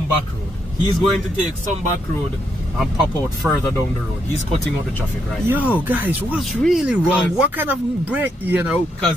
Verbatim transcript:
back road. He's going to take some back road and pop out further down the road. He's cutting out the traffic right now. Yo, guys, what's really wrong? What kind of break, you know? Because